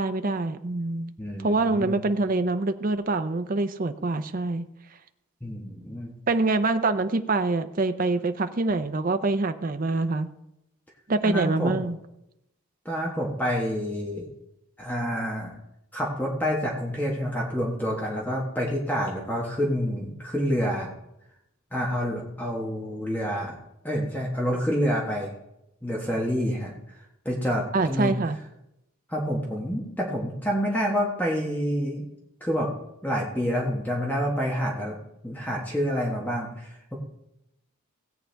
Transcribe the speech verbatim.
ไม่ได้อะอืมอืเพราะว่าตรงนั้นมันเป็นมทะเลน้ำลึกด้วยหรือเปล่ามันก็เลยสวยกว่าใช่อืมเป็นไงบ้างตอนนั้นที่ไปอ่ะใจไปไปพักที่ไหนแล้วก็ไปหาดไหนมาคะได้ไปตอนนั้นผมไหนมาบ้างตอนนั้นผมไปอ่าขับรถไปจากกรุงเทพใช่ไหมครับรวมตัวกันแล้วก็ไปที่ตราดแล้วก็ขึ้นขึ้นเรืออ่าเอาเอาเรือเอ้ยไม่ใช่เอารถขึ้นเรือไปเรือเฟอร์รี่ฮะไปจอดอ่าที่นู่นใช่ค่ะครับผมผมแต่ผมจำไม่ได้ว่าไปคือแบบหลายปีแล้วผมจำไม่ได้ว่าไปหาดอะไรหาดชื่ออะไรมาบ้าง